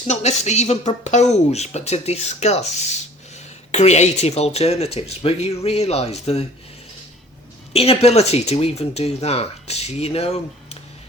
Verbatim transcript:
not necessarily even propose, but to discuss creative alternatives. But you realise the inability to even do that, you know.